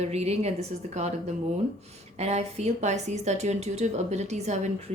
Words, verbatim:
reading, and this is the card of the moon. And I feel, Pisces, that your intuitive abilities have increased.